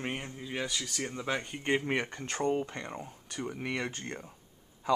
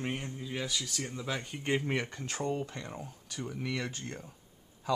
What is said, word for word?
me, and yes, you see it in the back, he gave me a control panel to a Neo Geo.